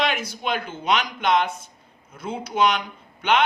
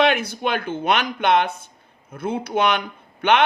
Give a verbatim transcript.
is equal to one plus root one plus